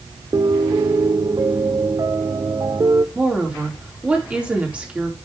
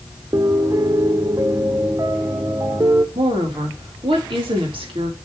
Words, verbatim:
Moreover, what is an obscure